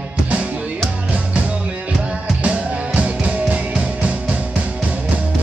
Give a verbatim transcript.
(no speech)